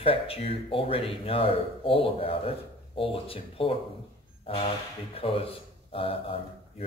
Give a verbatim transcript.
fact, you already know all about it, all that's important, uh, because uh, um,